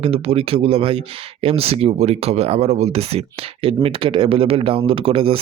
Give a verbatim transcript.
কিন্তু পরীক্ষাগুলো ভাই এমসিকিউ পরীক্ষা হবে। আবারও বলতেছি, এডমিট কার্ড অ্যাভেলেবেল ডাউনলোড করা যাচ্ছে